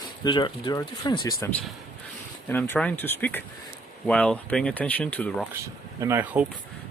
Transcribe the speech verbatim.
There are, there are different systems, and I'm trying to speak while paying attention to the rocks, and I hope